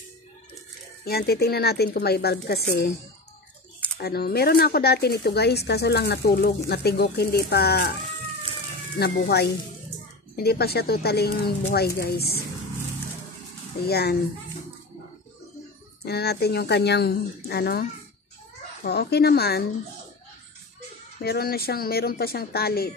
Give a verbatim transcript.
Yan, titingnan natin kung may bulb kasi ano, meron na ako dati nito guys, kaso lang natulog, natigok, hindi pa nabuhay. Hindi pa siya totaling buhay guys. Ayan. Tingnan natin yung kanyang ano. O, okay naman. Meron na siyang, meron pa siyang tali.